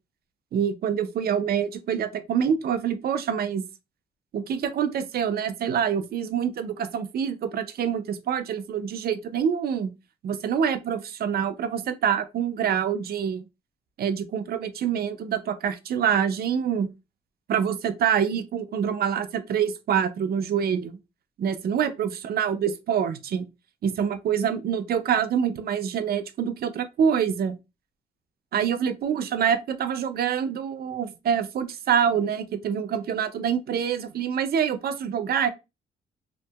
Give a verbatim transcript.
E quando eu fui ao médico, ele até comentou, eu falei, poxa, mas o que que aconteceu, né? Sei lá, eu fiz muita educação física, eu pratiquei muito esporte. Ele falou, de jeito nenhum, você não é profissional para você estar com um grau de, é, de comprometimento da tua cartilagem para você estar aí com condromalácia três, quatro no joelho, né? Você não é profissional do esporte. Isso é uma coisa, no teu caso, é muito mais genético do que outra coisa. Aí eu falei, puxa, na época eu estava jogando é, futsal, né? Que teve um campeonato da empresa. Eu falei, mas e aí, eu posso jogar?